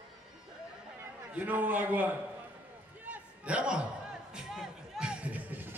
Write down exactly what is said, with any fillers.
You know Wagwan? Yeah, man.